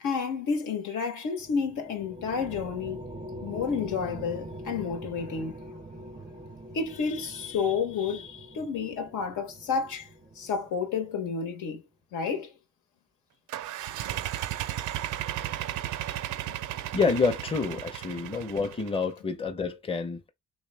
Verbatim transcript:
And these interactions make the entire journey more enjoyable and motivating. It feels so good to be a part of such supportive community, right? Yeah, you're true. Actually, you know, working out with other can